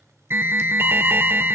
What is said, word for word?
(no speech)